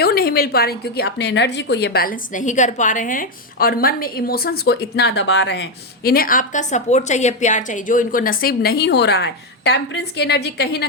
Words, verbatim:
क्यों नहीं मिल पा रहे हैं? क्योंकि अपने एनर्जी को ये बैलेंस नहीं कर पा रहे हैं और मन में इमोशंस को इतना दबा रहे हैं। इन्हें आपका सपोर्ट चाहिए, प्यार चाहिए, जो इनको नसीब नहीं हो रहा है। टेम्परेंस की एनर्जी कहीं ना